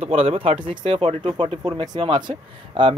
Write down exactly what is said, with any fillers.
পরা যাবে thirty six থেকে forty two forty four maximum আছে।